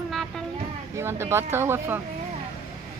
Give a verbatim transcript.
You want the butter? What for?